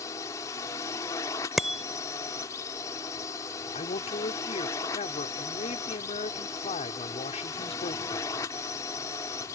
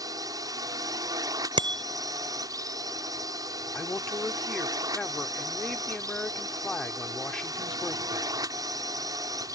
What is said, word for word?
I want to live here forever and wave the American flag on Washington's birthday.